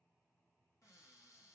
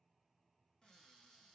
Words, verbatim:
(no speech)